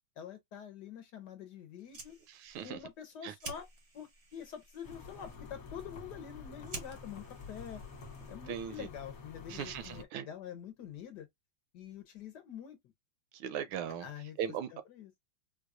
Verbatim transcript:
Ela tá ali na chamada de vídeo com uma pessoa só, porque só precisa de um celular, porque tá todo mundo ali no mesmo lugar tomando café. É muito Entendi. legal, a família dele é dela é muito unida e utiliza muito Que legal. a rede É social uma pra isso.